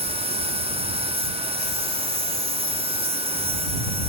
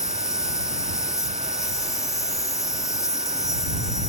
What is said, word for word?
(no speech)